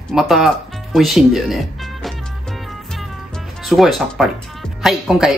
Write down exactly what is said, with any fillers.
また美味しいんだよね。すごいさっぱり。はい、今回